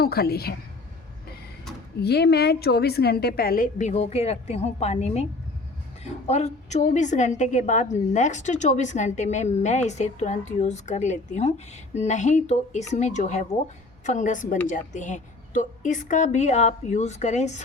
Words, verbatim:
मूंगफली है, ये मैं चौबीस घंटे पहले भिगो के रखती हूँ पानी में, और चौबीस घंटे के बाद नेक्स्ट चौबीस घंटे में मैं इसे तुरंत यूज़ कर लेती हूँ, नहीं तो इसमें जो है वो फंगस बन जाते हैं। तो इसका भी आप यूज़ करें।